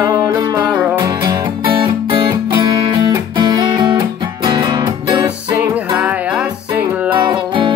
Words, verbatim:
tomorrow. You sing high, I sing low.